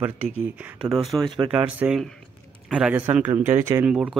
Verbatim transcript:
भर्ती की। तो दोस्तों इस प्रकार से राजस्थान कर्मचारी चयन बोर्ड को